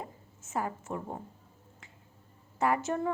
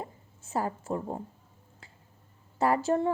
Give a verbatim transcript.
Serve করব। তার জন্য